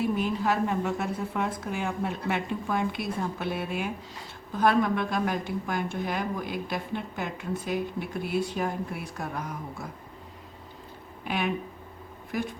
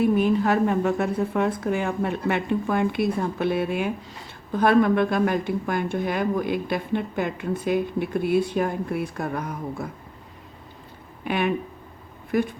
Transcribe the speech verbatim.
Mean हर member का, जैसे फ़र्ज़ करें आप मेल्टिंग पॉइंट की एग्जांपल ले रहे हैं, तो हर मेंबर का मेल्टिंग पॉइंट जो है वो एक डेफिनेट पैटर्न से डिक्रीज़ या इंक्रीज़ कर रहा होगा। And fifth